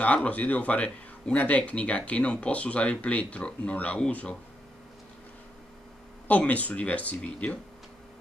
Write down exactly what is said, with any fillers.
se io devo fare una tecnica che non posso usare il plettro, non la uso. Ho messo diversi video,